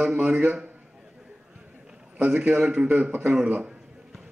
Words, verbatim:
మానిగా రాజకీయాలంటే ఉంటుంది, పక్కన పెడదాం.